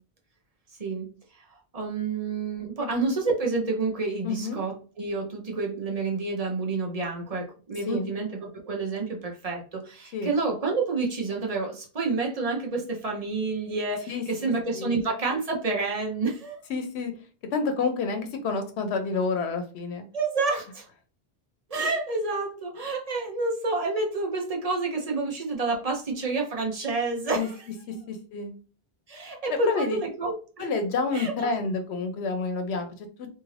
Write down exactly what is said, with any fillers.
Sì. Uhm, po ah, non so se hai presente comunque i Mh-mh. biscotti o tutti quei le merendine dal Mulino Bianco, ecco, mi è venuto in Sì. mente proprio quell'esempio perfetto, che Sì. loro quando pubblicizzano davvero s poi mettono anche queste famiglie, Sì, che sì, sembra che sono in sì. vacanza perenne. Sì, sì, che tanto comunque neanche si conoscono tra di loro alla fine. Esatto, esatto. E non so, e mettono queste cose che sembrano uscite dalla pasticceria francese. Sì, sì, sì, sì, sì. E Beh, poi però quando vedi, le com quello è già un trend comunque della Mulino Bianco, cioè tu